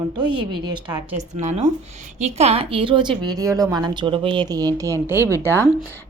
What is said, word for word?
అంటూ ఈ video start చేస్తున్నాను. ఇక ఈరోజు వీడియోలో మనం చూడబోయేది ఏంటి అంటే బిడ్డ,